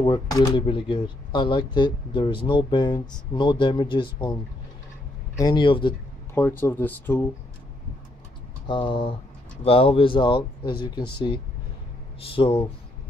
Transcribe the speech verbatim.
It worked really really good. I liked it. There is no burns, no damages on any of the parts of this tool. Uh, valve is out, as you can see, so